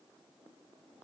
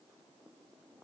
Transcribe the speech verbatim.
(no speech)